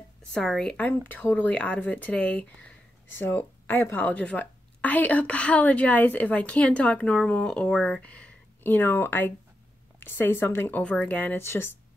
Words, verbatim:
Sorry, I'm totally out of it today, so I apologize if I, I apologize if I can't talk normal or, you know, I say something over again. It's just